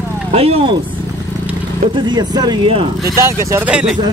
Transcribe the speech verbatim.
Ahí vamos. Ustedes ya saben ya. De tanque se ordene.